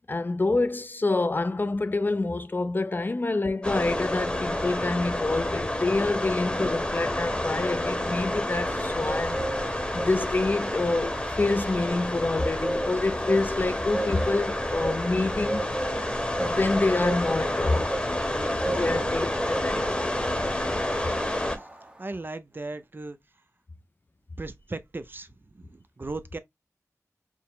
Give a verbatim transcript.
And though it's uh, uncomfortable most of the time, I like the idea that people can evolve if they are willing to reflect and try again. Maybe that's why this day uh, feels meaningful already, because it feels like two people uh, meeting when they are not uh, yet taking the time. I like that uh, perspectives. Growth can